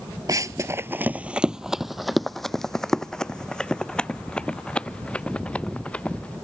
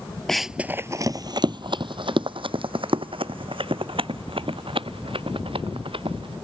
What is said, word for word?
(no speech)